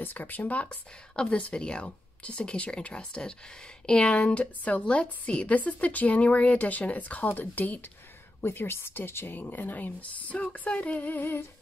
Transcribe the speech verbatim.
description box of this video, just in case you're interested. And so let's see, this is the January edition. It's called Date with Your Stitching, and I am so excited.